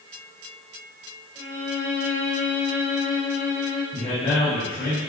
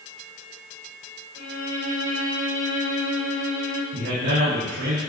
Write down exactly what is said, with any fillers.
We are now with Drake